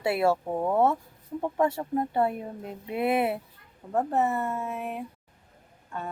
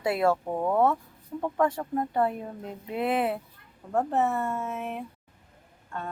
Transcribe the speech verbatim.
Tayo ako. Papasok na tayo, bebe. Bye-bye.